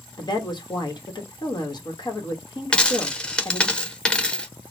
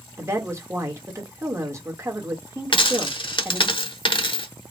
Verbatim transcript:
The bed was white, but the pillows were covered with pink silk, and